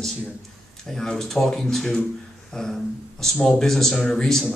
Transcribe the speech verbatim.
this year. You know, I was talking to um, a small business owner recently.